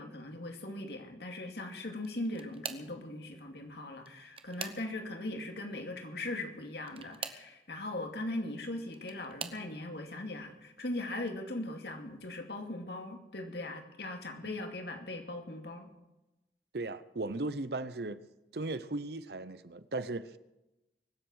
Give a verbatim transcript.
可能就会松一点，但是像市中心这种肯定都不允许放鞭炮了，可能但是可能也是跟每个城市是不一样的。然后我刚才你说起给老人拜年，我想起来春节还有一个重头项目就是包红包，对不对啊？要长辈要给晚辈包红包。对呀，我们都是一般是正月初一才那什么，但是